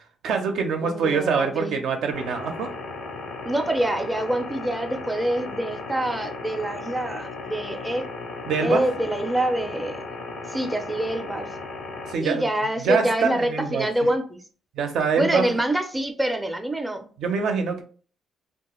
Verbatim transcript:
Caso que no hemos podido No, saber por qué no ha terminado. no, pero ya, ya One Piece ya después de, de esta, de la isla de Ed, ¿De Ed, Elbaf? de la isla de, sí, ya sigue el Baf. Sí, Y ya, ya, ya se- ya es la está en recta Elbaf, final de sí. One Piece. Ya está Bueno, en el Elbaf. manga sí, pero en el anime no. Yo me imagino que